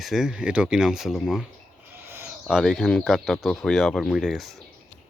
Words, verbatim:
এটাও কিনে আনছিল মা, আর এখানকারটা তো হইয়া আবার মরে গেছে।